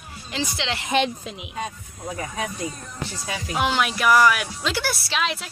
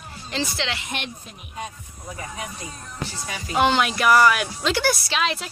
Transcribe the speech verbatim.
instead of Hefty. Hef, look at Hefty. She's Hefty. Oh my god. Look at the sky. It's like